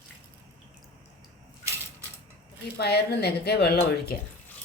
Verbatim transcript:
ഈ പയറിന് നികക്കെ വെള്ളം ഒഴിക്കാം.